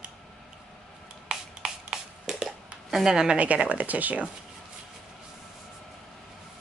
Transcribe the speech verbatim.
And then I'm going to get it with a tissue.